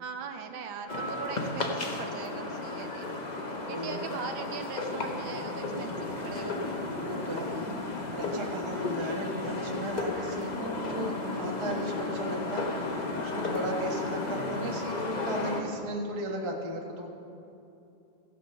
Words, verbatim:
हाँ हाँ है ना यार, पर वो थोड़ा एक्सपेंसिव पड़ जाएगा इसीलिए थी। इंडिया के बाहर इंडियन रेस्टोरेंट में जाएगा तो एक्सपेंसिव पड़ जाएगा। अच्छा खाना मिल जाएगा लेकिन इसमें आता है उसको अच्छा लगता है, उसको बड़ा टेस्ट लगता है। थोड़ी सी थोड़ी अलग आती है मेरे को तो।